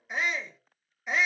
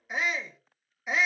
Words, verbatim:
Hey, hey.